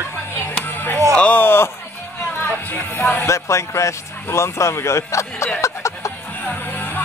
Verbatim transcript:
Oh! That plane crashed a long time ago.